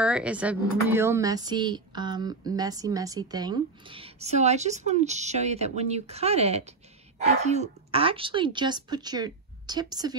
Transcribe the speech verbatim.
is a real messy, um, messy, messy thing. So I just wanted to show you that when you cut it, if you actually just put your tips of your